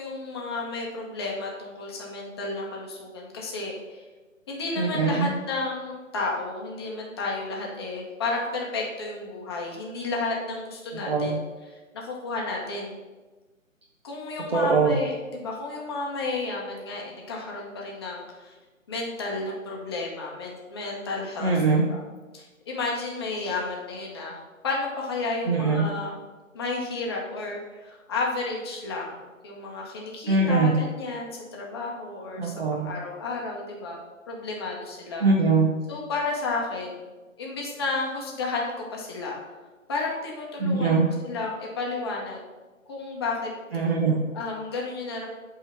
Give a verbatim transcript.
Yung mga may problema tungkol sa mental na kalusugan kasi hindi naman lahat Mm. ng tao, hindi naman tayo lahat, eh, parang perpekto yung buhay. Hindi lahat ng gusto natin Oo. nakukuha natin. Kung yung mga may Totoo. 'di ba, kung yung mga mayayaman nga, eh, nagkakaroon pa rin ng mental na problema, men mental health, 'di ba? Mm. Imagine mayayaman na yun, ah, paano pa kaya yung mga Mm. mahihirap or average lang, yung mga kinikita Mm. ganyan sa trabaho or sa Oo. pang-araw-araw, 'di ba, problemado sila. Mm. So, para sa'kin imbes na husgahan ko pa sila, parang tinutulungan ko Mm. silang ipaliwanag kung bakit, Mm. um, ganun yung nara